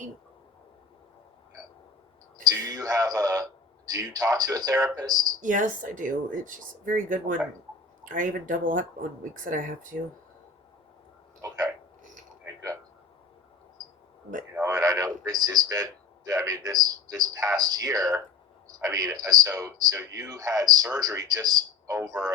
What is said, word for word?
Do you have a, do you talk to a therapist? Yes, I do. It's she's a very good one. Okay. I even double up on weeks that I have to. Okay. Okay, good. But, you know, and I know this has been, I mean, this, this past year, I mean, so, so you had surgery just over